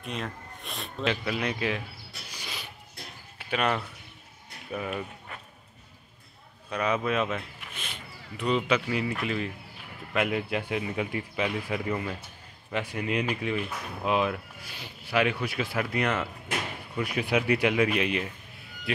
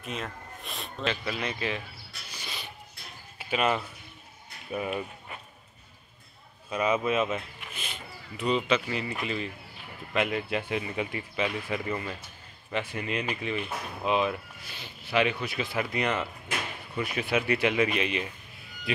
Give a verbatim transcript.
करने के कितना ख़राब होया हुआ है, धूप तक नहीं निकली हुई। तो पहले जैसे निकलती थी पहले सर्दियों में वैसे नहीं निकली हुई, और सारी खुश्क सर्दियाँ खुश्क सर्दी चल रही है ये।